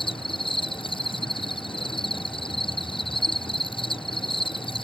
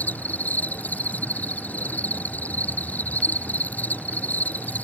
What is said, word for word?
(no speech)